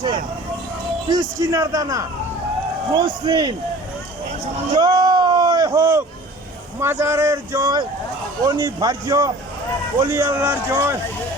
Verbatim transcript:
পিসকিনার দানা মুসলিম জয় হোক, মাজারের জয়, অনিবার্য, অলি আল্লাহর জয়।